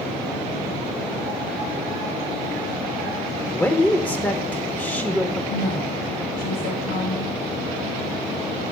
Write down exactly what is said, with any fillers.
When do you expect she will look at